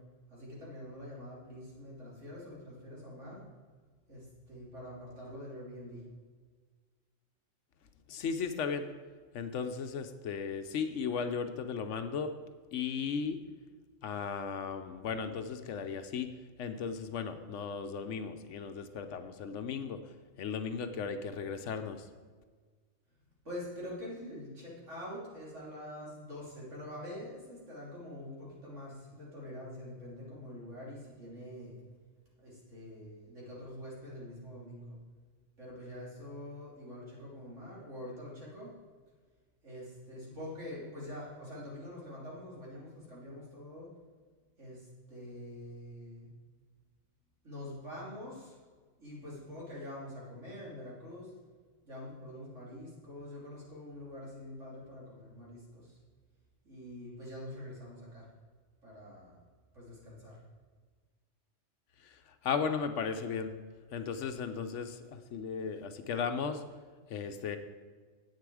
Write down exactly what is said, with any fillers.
Así que terminando la llamada, please, ¿me transfieres o me transfieres a Omar este, para apartarlo del Airbnb? Sí, sí, está bien. Entonces, este, sí, igual yo ahorita te lo mando y, uh, bueno, entonces quedaría así. Entonces, bueno, nos dormimos y nos despertamos el domingo. El domingo, ¿a qué hora hay que regresarnos? Pues creo que el check-out es a las doce, pero a veces te dan como un poquito más de tolerancia, depende como el lugar y si tiene, este, de que otros huéspedes del mismo domingo. Pero pues ya eso igual lo checo con Omar, o ahorita lo checo. Este, supongo que pues ya, o sea, el domingo nos levantamos, nos bañamos, nos cambiamos todo. Este, nos vamos y pues supongo que allá vamos a comer en Veracruz. Ya vamos por unos mariscos. Yo conozco un lugar así bien padre para comer mariscos. Y pues ya nos regresamos acá para pues descansar. Ah, bueno, me parece bien. Entonces, entonces así le, así quedamos. Este.